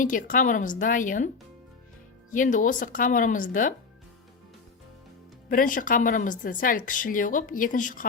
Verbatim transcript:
Qamurimiz dayın. Endi o'sha qamurimizni birinchi qamurimizni sal kishili qilib, ikkinchi